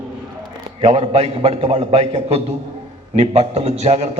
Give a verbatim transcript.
ఎవరు బైక్ పడితే వాళ్ళ బైక్ ఎక్కొద్దు, నీ బట్టలు జాగ్రత్త.